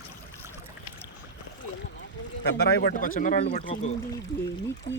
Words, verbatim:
పెద్ద రాయి పట్టుకో, చిన్న రాళ్ళు పట్టుకోకు.